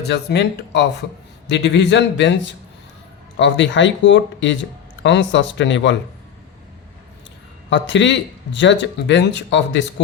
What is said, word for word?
judgment of the division bench of the High Court is unsustainable. A three-judge bench of this court